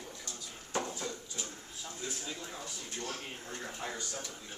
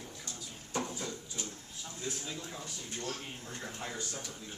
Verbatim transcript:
To, to this legal counsel, your, or you're going to hire separate legal